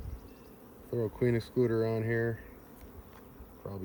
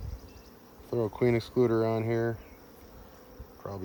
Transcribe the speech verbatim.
Throw a queen excluder on here.